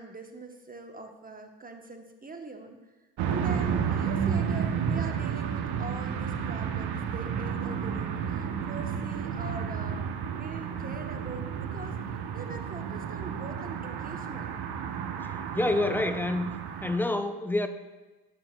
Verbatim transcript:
dismissive of uh, concerns early on. And then years later, we are dealing with all these problems they either didn't foresee or uh, didn't care about because they were focused on growth and engagement. Yeah, you are right. And and now we are